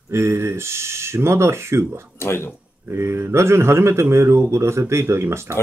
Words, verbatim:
えー、島田ヒューガさん。はい、どうも。えー、ラジオに初めてメールを送らせていただきました。